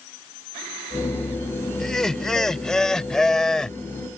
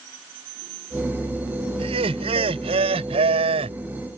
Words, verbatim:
(no speech)